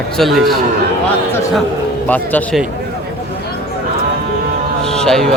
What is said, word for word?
একচল্লিশ বাচ্চা সেই শাহিওয়াল